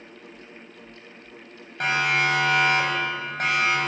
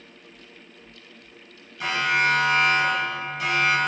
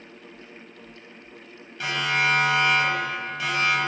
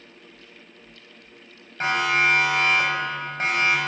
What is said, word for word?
(no speech)